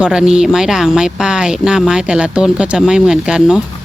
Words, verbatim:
กรณีไม้ด่างไม้ป้ายหน้าไม้แต่ละต้นก็จะไม่เหมือนกันเนาะ